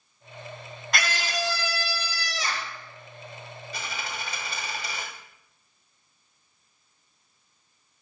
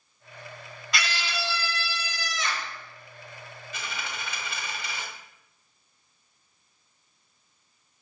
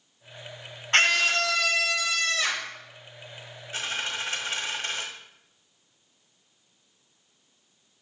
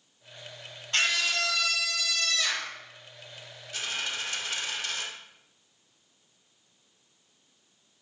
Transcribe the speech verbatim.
(no speech)